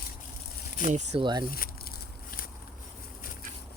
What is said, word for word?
ในสวน